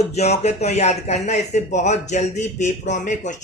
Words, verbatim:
जौ के तो याद करना, इससे बहुत जल्दी पेपरों में क्वेश्चन